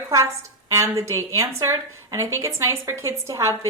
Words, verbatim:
request and the date answered. And I think it's nice for kids to have